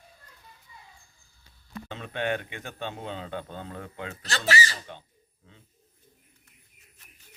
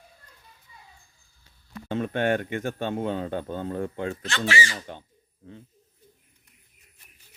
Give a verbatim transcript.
നമ്മൾ പേരയ്ക്ക് ചെത്താൻ പോവാണ് കേട്ടോ. അപ്പോൾ നമ്മൾ പഴുത്തിട്ടുണ്ടോ നോക്കാം.